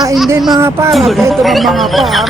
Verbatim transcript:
Kain din mga par. Ito ng mga par.